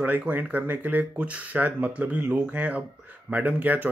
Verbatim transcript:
लड़ाई को एंड करने के लिए कुछ शायद मतलबी लोग हैं। अब मैडम क्या